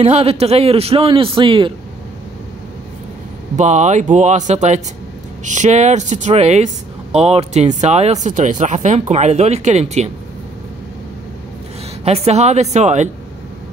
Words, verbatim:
هذا التغير شلون يصير؟ باي بواسطة shear stress or tensile stress. راح افهمكم على ذول الكلمتين. هسه هذا السائل